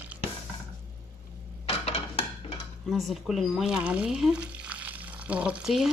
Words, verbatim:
انزل كل الميه عليها واغطيها